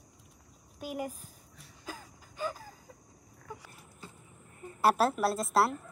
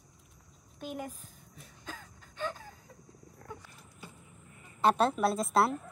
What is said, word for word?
Penis. Apple, Balochistan.